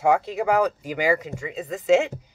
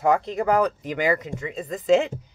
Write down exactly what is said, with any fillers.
talking about? The American dream? Is this it?